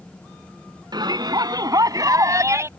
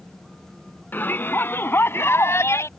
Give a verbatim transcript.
Watch him, watch him!